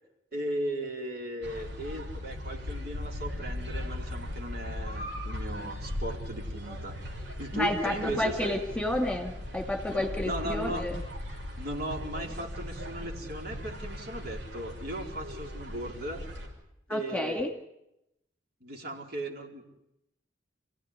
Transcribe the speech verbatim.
E, e vabbè, qualche ondina la so prendere, ma diciamo che non è il mio sport di punta. Il Ma hai tuo te fatto invece qualche sei... lezione? Hai fatto qualche No, no, non ho, lezione? non ho mai fatto nessuna lezione perché mi sono detto, io faccio snowboard Ok. e diciamo che non-